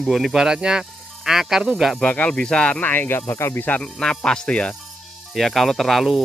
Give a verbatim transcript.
Bon, ibaratnya akar tuh nggak bakal bisa naik, nggak bakal bisa napas tuh ya. Ya kalau terlalu